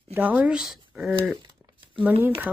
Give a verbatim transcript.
dollars or money in pounds.